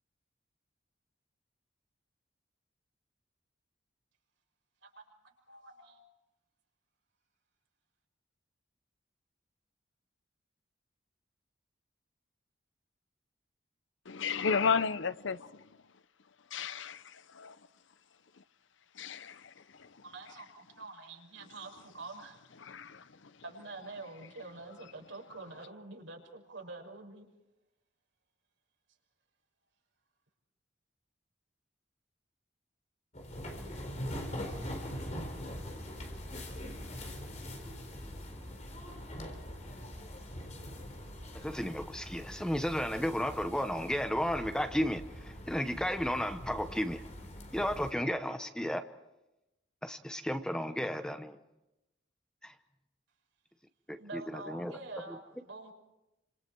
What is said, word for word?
Good morning, this is Hamna anayeongea, unaweza ukatoka unarudi, unatoka unarudi. Sasa nimekusikia. Sasa mnyisazo ananiambia kuna watu walikuwa wanaongea, ndio maana nimekaa kimya. Ila nikikaa hivi naona mpaka kimya. Ila watu wakiongea nawasikia. Na sijasikia mtu anaongea ndani. Hizi na zenyewe.